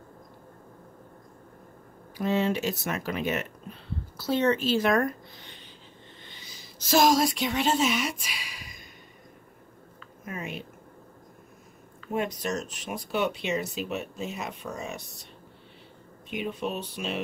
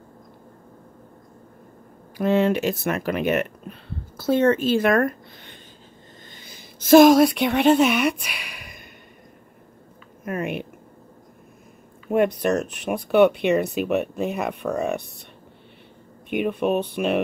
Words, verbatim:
And it's not going to get clear either. So let's get rid of that. Alright. Web search. Let's go up here and see what they have for us. Beautiful snow.